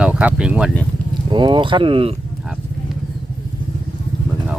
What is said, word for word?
เอาครับในงวดนี้โอ้ขั้นครับเบิ่งเอา